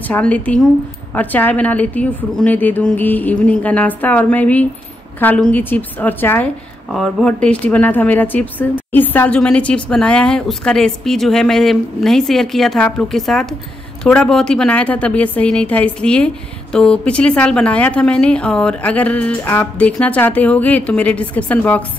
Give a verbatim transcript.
छान लेती हूँ और चाय बना लेती हूँ, फिर उन्हें दे दूँगी इवनिंग का नाश्ता और मैं भी खा लूँगी चिप्स और चाय। और बहुत टेस्टी बना था मेरा चिप्स। इस साल जो मैंने चिप्स बनाया है उसका रेसिपी जो है मैं नहीं शेयर किया था आप लोग के साथ, थोड़ा बहुत ही बनाया था, तबीयत सही नहीं था इसलिए। तो पिछले साल बनाया था मैंने, और अगर आप देखना चाहते होगे तो मेरे डिस्क्रिप्शन बॉक्स